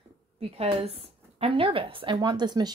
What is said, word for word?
because I'm nervous. I want this machine